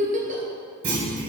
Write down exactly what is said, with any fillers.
(no speech)